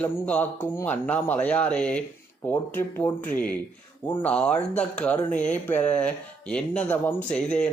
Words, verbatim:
காக்கும் அண்ணாமலையாரே போற்றி போற்றி. உன் ஆழ்ந்த கருணையை பெற என்ன தவம் செய்தேன்.